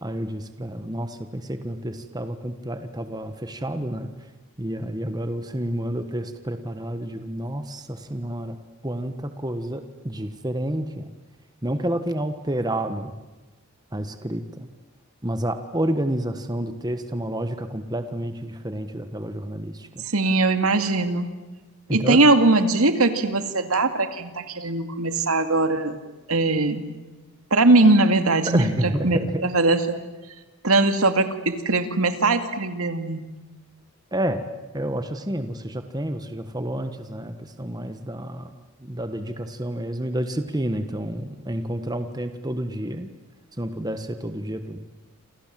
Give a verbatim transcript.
Aí eu disse para ela, nossa, eu pensei que meu texto estava estava fechado, né? E aí agora você me manda o texto preparado. Eu digo, nossa senhora, quanta coisa diferente. Não que ela tenha alterado a escrita, mas a organização do texto é uma lógica completamente diferente daquela jornalística. Sim, eu imagino. E então, tem alguma dica que você dá para quem está querendo começar agora? É, para mim, na verdade, né? Para começar a fazer essa transição para escrever, começar a escrever um livro. É, eu acho assim, você já tem, você já falou antes, né? A questão mais da, da dedicação mesmo e da disciplina. Então, é encontrar um tempo todo dia. Se não puder ser todo dia,